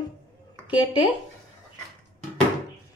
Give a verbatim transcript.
কেটে